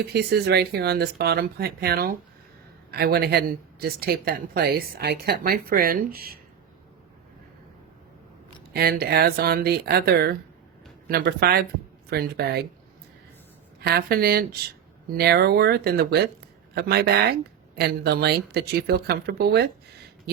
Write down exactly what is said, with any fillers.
pieces right here on this bottom panel. I went ahead and just taped that in place. I cut my fringe, and as on the other number five fringe bag, half an inch narrower than the width of my bag and the length that you feel comfortable with.